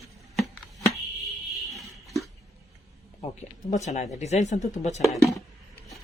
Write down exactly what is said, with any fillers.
Okay, ತುಂಬ ಚೆನ್ನಾಗಿದೆ. Designs ಅಂತೂ ತುಂಬ ಚೆನ್ನಾಗಿದೆ.